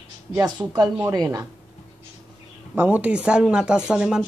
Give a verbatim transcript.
de azúcar morena. Vamos a utilizar una taza de mantequilla.